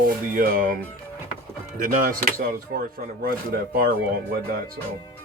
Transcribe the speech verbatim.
all the um, the nonsense out as far as trying to run through that firewall and whatnot. So